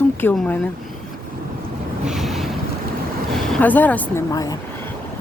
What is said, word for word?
думки у мене. А зараз немає.